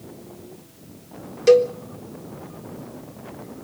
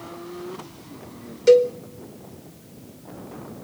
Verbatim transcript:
(no speech)